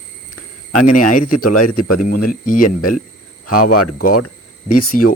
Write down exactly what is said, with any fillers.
അങ്ങനെ ആയിരത്തി തൊള്ളായിരത്തി പതിമൂന്നിൽ E N bell, Harvard God, D C O